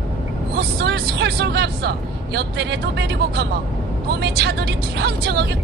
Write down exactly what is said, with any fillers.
헛솔 솔솔갑서 옆대래도 베리고 커먹 놈의 차들이 두렁청하게